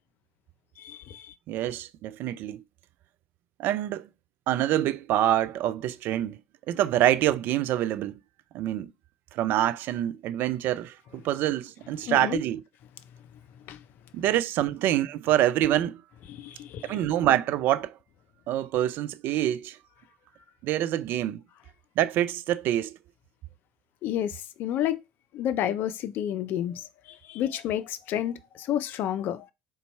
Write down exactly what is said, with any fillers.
Yes, definitely. And another big part of this trend is the variety of games available. I mean, from action, adventure to puzzles and Mm-hmm. strategy. There is something for everyone. I mean, no matter what a person's age, there is a game that fits the taste. Yes, you know, like the diversity in games, which makes trend so stronger.